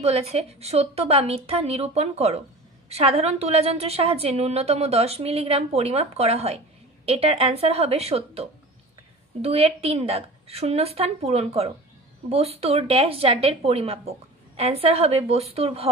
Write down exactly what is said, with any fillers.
বলেছে সত্য বা মিথ্যা নিরূপণ করো। সাধারণ তুলাযন্ত্রের সাহায্যে ন্যূনতম দশ মিলিগ্রাম পরিমাপ করা হয়। এটার অ্যান্সার হবে সত্য। দুইয়ের তিন দাগ, শূন্যস্থান পূরণ করো। বস্তুর ড্যাশ জাডের পরিমাপক। অ্যান্সার হবে বস্তুর ভর।